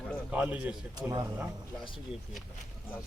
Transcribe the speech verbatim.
ఖాళీ చేసి లాస్ట్ చేసి